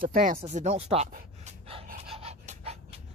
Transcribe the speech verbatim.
The fan says it don't stop.